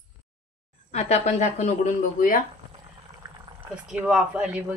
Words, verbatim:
आता आपण झाकण उघडून बघूया कसली वाफ आली बघ.